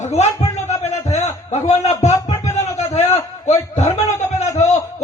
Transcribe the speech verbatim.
ભગવાન પણ નહોતા પેદા થયા, ભગવાનના બાપ પણ પેદા નહોતા થયા, કોઈ ધર્મ નહોતો પેદા થયો,